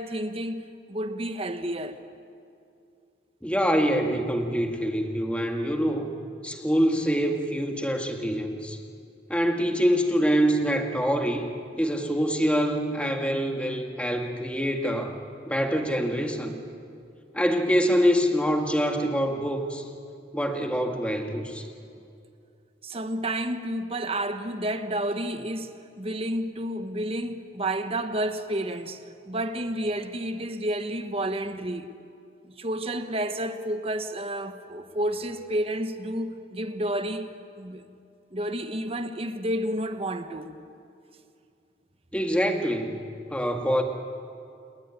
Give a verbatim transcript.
thinking would be healthier. Yeah, I agree completely with you. And you know, schools save future citizens. And teaching students that Tory is a social evil will help create a better generation. Education is not just about books, but about values. Sometimes people argue that dowry is willing to willing by the girl's parents, but in reality it is really voluntary. Social pressure focus uh, forces parents to give dowry dowry even if they do not want to. Exactly. Uh, for